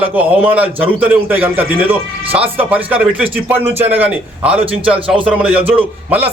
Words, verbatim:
అవమానాలు జరుగుతూనే ఉంటాయి కనుక దీని ఏదో శాశ్వత పరిష్కారం ఎట్లీస్ట్ ఇప్పటి నుంచి అయినా కానీ ఆలోచించాల్సిన అవసరం అనేది జడ్జుడు మళ్ళీ